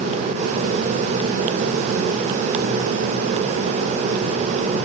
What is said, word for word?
(no speech)